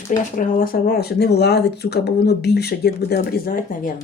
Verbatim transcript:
Я ж проголосувала, що не влазить, сука, бо воно більше, дід буде обрізати, мабуть.